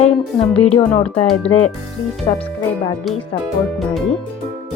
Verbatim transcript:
ನಮ್ಮ ವಿಡಿಯೋ ನೋಡ್ತಾ ಇದ್ದರೆ ಪ್ಲೀಸ್ ಸಬ್ಸ್ಕ್ರೈಬ್ ಆಗಿ ಸಪೋರ್ಟ್ ಮಾಡಿ.